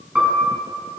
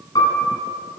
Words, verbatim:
(no speech)